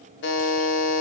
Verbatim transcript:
(no speech)